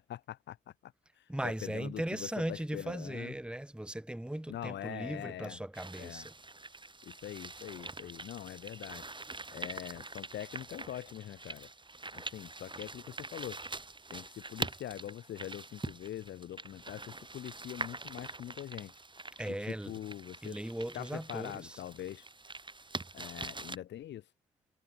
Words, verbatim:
Mas é Dependendo do que você tá interessante de fazer, esperando. né? Se você tem muito Não, tempo livre para é, sua é, é. cabeça. Isso aí, isso aí, isso aí. Não, é verdade. É, são técnicas ótimas, né, cara? Assim, só que é aquilo que você falou. Tem que se policiar. Igual você já leu cinco vezes, já viu documentário, você se policia muito mais que muita gente. Do É, tipo, e você leio tá outros preparado, atores. talvez. É, ainda tem isso.